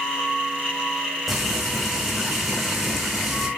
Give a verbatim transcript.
(no speech)